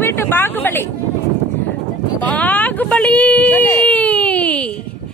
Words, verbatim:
வீட்டு பாகுபலி பாகுபலி